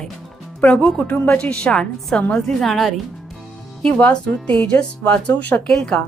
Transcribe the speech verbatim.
प्रभू कुटुंबाची शान समजली जाणारी ही वास्तू तेजस वाचवू शकेल का?